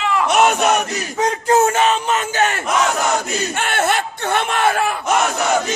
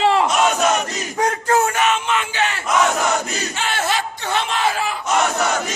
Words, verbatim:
आजादी फिर क्यों ना मांगे आजादी, ए हक हमारा आजादी।